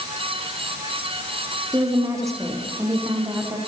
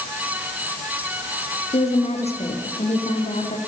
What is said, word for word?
He was a magistrate, and he found out that